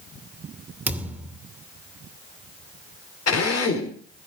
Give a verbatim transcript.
(no speech)